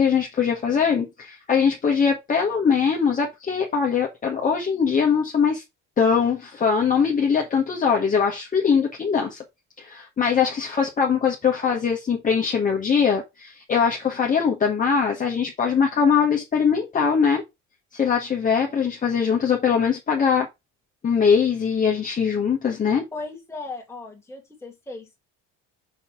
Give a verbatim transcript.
a gente podia fazer? A gente podia, pelo menos, é porque, olha, eu, hoje em dia eu não sou mais tão fã, não me brilha tanto os olhos. Eu acho lindo quem dança. Mas acho que se fosse pra alguma coisa pra eu fazer, assim, pra encher meu dia, eu acho que eu faria luta. Mas a gente pode marcar uma aula experimental, né? Se lá tiver, pra gente fazer juntas, ou pelo menos pagar um mês e a gente ir juntas, né? Pois é, ó, dia dezesseis